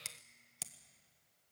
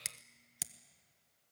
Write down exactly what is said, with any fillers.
(no speech)